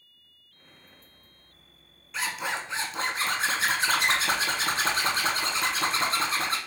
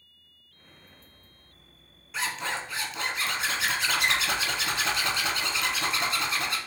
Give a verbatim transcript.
(no speech)